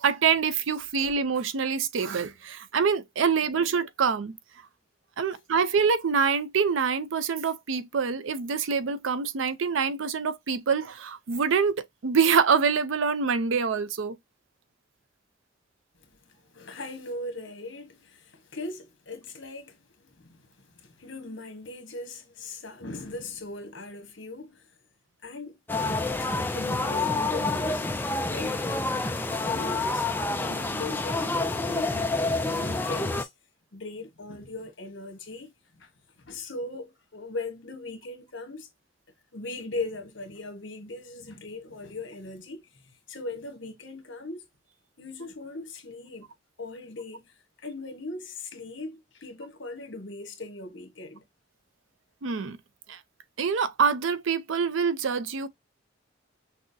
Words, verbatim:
attend if you feel emotionally stable. I mean, a label should come. um, I feel like ninety-nine percent of people, if this label comes, ninety-nine percent of people wouldn't be available on Monday also. I know, right? Because it's like, you know, Monday just sucks the soul out of you. And drain all your energy. So when the weekend comes, weekdays, I'm sorry, yeah, weekdays just drain all your energy. So when the weekend comes, you just want to sleep all day. And when you sleep, people call it wasting your weekend. Hmm. You know, other people will judge you